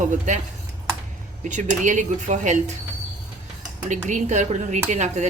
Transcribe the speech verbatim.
ಹೋಗುತ್ತೆ, which will be really good for health. ನೋಡಿ green colour ಕೂಡ ರಿಟೇನ್ ಆಗ್ತದೆ.